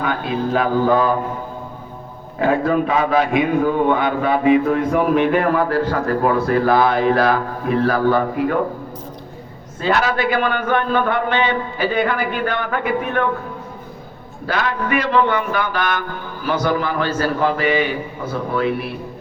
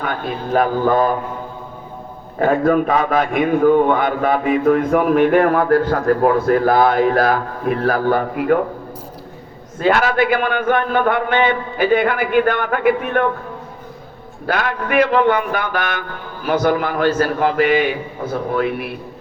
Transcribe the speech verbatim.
ইল্লাল্লাহ। একজন দাদা হিন্দু আর দাদি দুইজন মিলে আমাদের সাথে পড়ছে লা ইলাহা ইল্লাল্লাহ। কি গো, চেহারা দেখে মনে হয় অন্য ধর্মের। এই যে এখানে কি দেওয়া থাকে, তিলক। ডাক দিয়ে বললাম, দাদা মুসলমান হয়েছেন কবে? হয়নি।